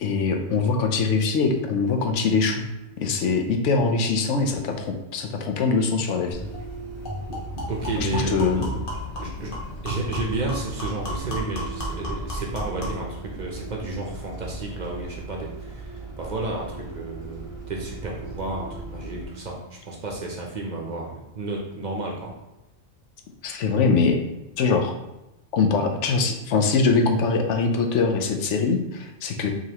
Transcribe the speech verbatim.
Et on voit quand il réussit et on voit quand il échoue. Et c'est hyper enrichissant et ça t'apprend, ça t'apprend plein de leçons sur la vie. Ok, mais je te... J'aime bien ce, ce genre de série, mais c'est pas, on va dire, un truc, c'est pas du genre fantastique là où il y a, je sais pas, des, bah voilà, un truc, euh, des super pouvoirs, un truc magique, tout ça. Je pense pas que c'est c'est un film à voir no- normal quoi. C'est vrai, mais tu vois, genre, compare... tu vois, si... enfin, si je devais comparer Harry Potter et cette série, c'est que